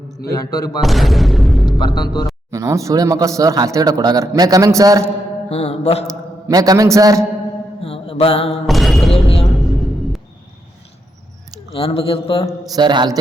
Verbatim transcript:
ನೀವು ಎಂಟೋರಿಗೆ ಬಾ ಬರ್ತಾನೆ ತೋರ ನಾನು ಸುಳಿ ಮಕ್ಕ ಸರ್ ಹಾಲ್ ತೆಗಡ ಕೊಡಾಗಾರ ಮೇ ಕಮಿಂಗ್ ಸರ್ ಹಾಂ ಬಾ ಮೇ ಕಮಿಂಗ್ ಸರ್ ಬಾ ಏನು ಬೇಕಪ್ಪ ಸರ್ ಹಾಲ್